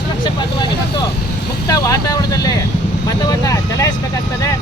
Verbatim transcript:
ಸುರಕ್ಷಿತವಾಗಿ ಮತ್ತು ಮುಕ್ತ ವಾತಾವರಣದಲ್ಲಿ ಮತವನ್ನು ಚಲಾಯಿಸಬೇಕಾಗ್ತದೆ.